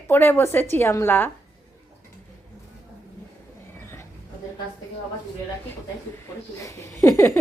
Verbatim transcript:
পড়ে বসেছি আমরা। ওদের কাছ থেকে আবার দূরে রাখি, কোথায় চুপ করে চলে